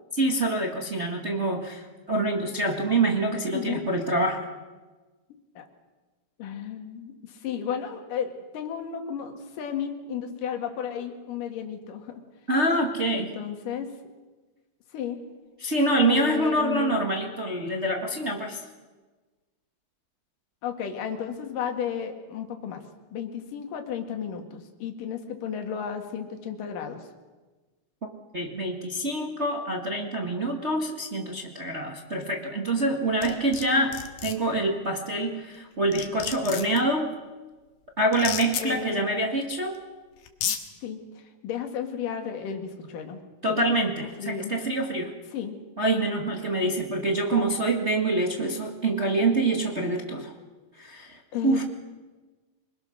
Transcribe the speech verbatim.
Sí, solo de cocina, no tengo horno industrial. Tú me imagino que sí lo tienes por el trabajo. Ah, sí, bueno, eh, tengo uno como semi-industrial, va por ahí, un medianito. Ah, ok. Entonces, sí. Sí, no, el mío es un horno em, normalito, el de la cocina, pues. ok, ah, entonces va de un poco más, veinticinco a treinta minutos y tienes que ponerlo a ciento ochenta grados. Ok, veinticinco a treinta minutos, ciento ochenta grados. Perfecto. Entonces, una vez que ya tengo el pastel o el bizcocho horneado, hago la mezcla que ya me habías dicho. Sí, dejas enfriar el bizcochuelo. Totalmente. O sea, que esté frío, frío. Sí. Ay, menos mal que me dices, porque yo como soy, vengo y le echo eso en caliente y echo a perder todo. Uf.